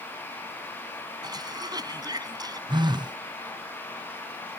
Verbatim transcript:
(no speech)